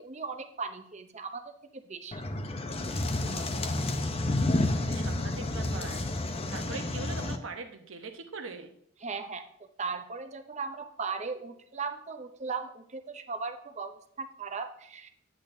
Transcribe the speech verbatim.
উনি অনেক পানি খেয়েছে আমাদের থেকে বেশি। সাংঘাতিক ব্যাপার। তারপরে কি হলো, তোমরা পাড়ে গেলে কি করে? হ্যাঁ হ্যাঁ, তো তারপরে যখন আমরা পাড়ে উঠলাম তো উঠলাম, উঠে তো সবার খুব অবস্থা খারাপ।